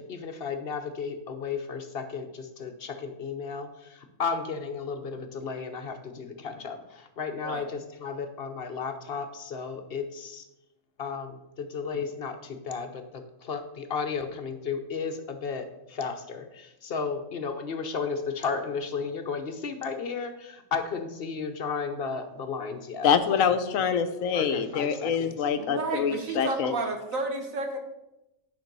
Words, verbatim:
even if I navigate away for a second just to check an email, I'm getting a little bit of a delay and I have to do the catch up. Right now, I just have it on my laptop, so it's um, the delay is not too bad, but the the audio coming through is a bit faster. So, you know, when you were showing us the chart initially, you're going, you see right here, I couldn't see you drawing the, the lines yet. That's what I was trying to say. There is like a Right, three but she's talking second. about a thirty second.